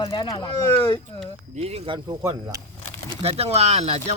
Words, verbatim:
แล้วน่ะล่ะเออดีที่กันทุกคนล่ะกะจังว่าน่ะ